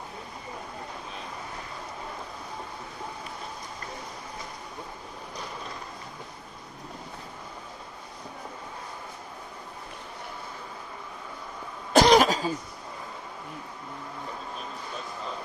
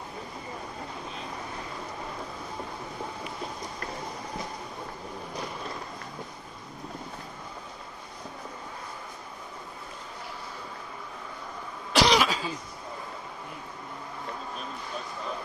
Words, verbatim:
(no speech)